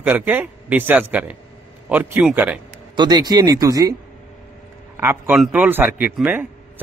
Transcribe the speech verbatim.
करके डिस्चार्ज करें और क्यों करें। तो देखिए नीतू जी, आप कंट्रोल सर्किट में